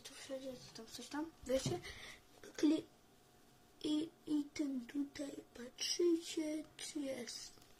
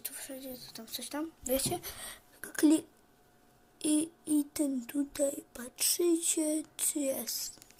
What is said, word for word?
tu wszędzie, tam coś tam, wiecie? Klik i, i ten tutaj patrzycie, czy jest